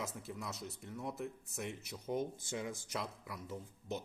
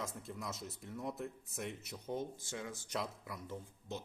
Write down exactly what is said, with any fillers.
учасників нашої спільноти цей чохол через чат Random Bot.